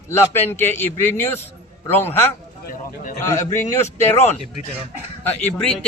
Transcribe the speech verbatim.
Lapen ke Ibri News Ronghang, Ibri News Teron, Ibri